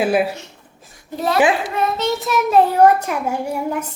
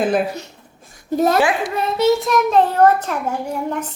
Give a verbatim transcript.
Blackberry